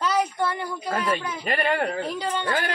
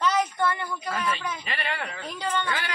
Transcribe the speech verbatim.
કાલ તો આને હું કેવાય આપણે ઇન્ડોર